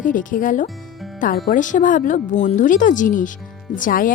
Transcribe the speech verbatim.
রেখে গেল। তারপরে সে ভাবলো বন্ধুরই তো জিনিস, যাই